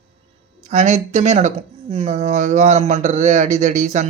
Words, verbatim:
அனைத்துமே நடக்கும். விவாதம் பண்ணுறது, அடிதடி, சண்டை